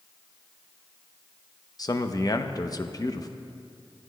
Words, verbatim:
Some of the anecdotes are beautiful.